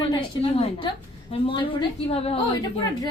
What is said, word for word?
হয় না, মনে কিভাবে হবে